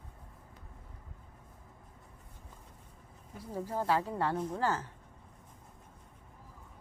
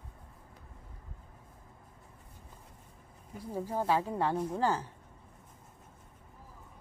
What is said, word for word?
무슨 냄새가 나긴 나는구나.